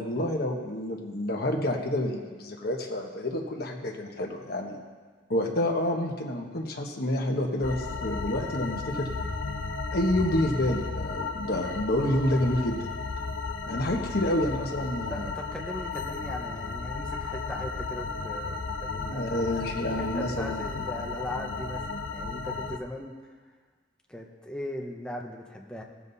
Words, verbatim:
والله لو لو هارجع كده بالذكريات فتقريبًا كل حاجة كانت حلوة، يعني وقتها آه ممكن أنا ما كنتش حاسس إن هي حلوة كده، بس دلوقتي لمّا أفتكر أي يوم بييجي في بالي ب باقول اليوم ده جميل جدًا، يعني حاجات كتير أوي يعني ط مثلًا طب كلمني كلمني عن يعني امسك حتّة حتّة كده ت تكلمني آآ يعني الحتّة بتاعة مثلًا ال الألعاب دي مثلًا، يعني أنت كنت زمان كانت إيه اللعب اللي بتحبها؟